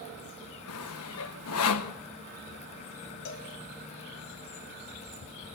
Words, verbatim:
(no speech)